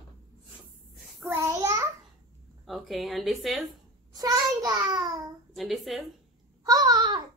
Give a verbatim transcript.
Square. Okay, and this is? Triangle. And this is? Heart.